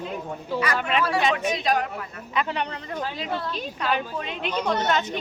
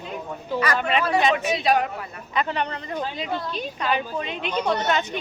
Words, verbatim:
তো আমরা এখন যাচ্ছি, এখন আমরা আমাদের হোটেলে ঢুকি, তারপরে দেখি কতটা আজকে